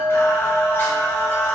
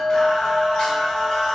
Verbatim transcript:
(no speech)